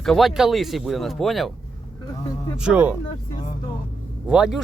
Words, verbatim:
Вадька лисий буде у нас, поняв? Що? Вадю